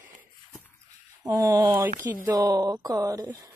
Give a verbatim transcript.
Ai, que dó, cara.